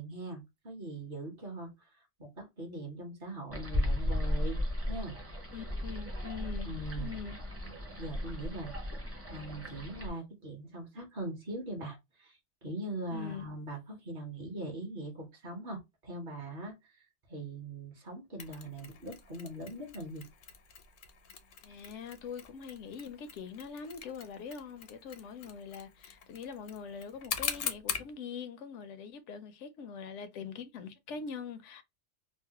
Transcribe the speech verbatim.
ha, có gì giữ cho một góc kỷ niệm trong xã hội người bạn đời ha. Ừm, ừm, ừm, Ừm, ừm. giờ tôi nghĩ là, à, mình chuyển qua cái chuyện sâu sắc hơn xíu đi bà, kiểu như, à, Ừm. bà có khi nào nghĩ về ý nghĩa cuộc sống hông? Theo bà á, thì sống trên đời này mục đích của mình lớn nhất là gì? À, tui cũng hay nghĩ về mấy cái chuyện đó lắm, kiểu mà, bà biết hông? Kiểu, tui mỗi người là tui nghĩ là mọi người là đều có một cái ý nghĩa cuộc sống riêng, có người là để giúp đỡ người khác, có người là để tìm kiếm hạnh phúc cá nhân.